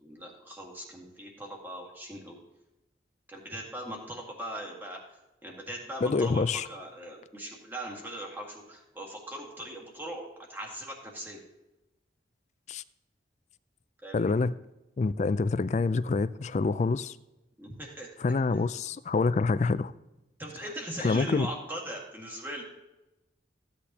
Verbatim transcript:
لأ خالص، كان في طلبة وحشين أوي. كان بداية بقى ما الطلبة بقى بقى يعني بداية بقى ما بدأوا الطلبة يوحشوا. بقى مش لا مش بدأوا يحوشوا، بقوا يفكروا بطريقة بطرق هتعذبك نفسيا. خلي فاهمني؟ بالك، انت انت بترجعني بذكريات مش حلوه خالص. فانا بص هقول لك على حاجه حلوه. انت بت- انت اللي احنا سائل ممكن، المعقدة بالنسبة لي.